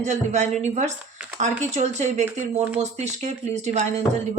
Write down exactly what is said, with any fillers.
Angel divine universe আর কি চলছে এই ব্যক্তির মন মস্তিষ্কে প্লিজ ডিভাইন এঞ্জেল